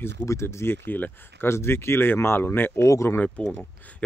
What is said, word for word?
izgubite dvije kile. Kaže, dvije kile je malo, ne, ogromno je puno.